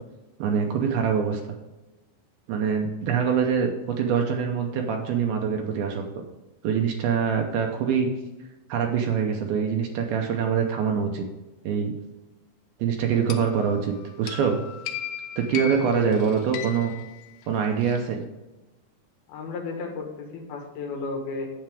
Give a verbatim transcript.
মানে খুবই খারাপ অবস্থা। মানে দেখা গেল যে প্রতি দশ জনের মধ্যে পাঁচজনই মাদকের প্রতি আসক্ত। তো এই জিনিসটা একটা খুবই খারাপ বিষয় হয়ে গেছে। তো এই জিনিসটাকে আসলে আমাদের থামানো উচিত, এই জিনিসটাকে রিকভার করা উচিত, বুঝছো? তো কিভাবে করা যায় বলো তো, কোনো কোনো আইডিয়া আছে? আমরা যেটা করতেছি ফার্স্টে হলো ওকে